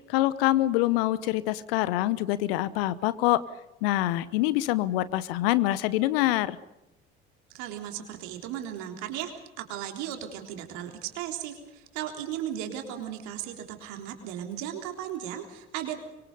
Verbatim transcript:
Kalau kamu belum mau cerita sekarang juga tidak apa-apa kok. Nah, ini bisa membuat pasangan merasa didengar. Kalimat seperti itu menenangkan ya, apalagi untuk yang tidak terlalu ekspresif. Kalau ingin menjaga komunikasi tetap hangat dalam jangka panjang, ada